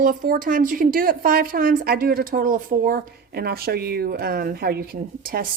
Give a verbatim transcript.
of four times. You can do it five times. I do it a total of four, and I'll show you um, how you can test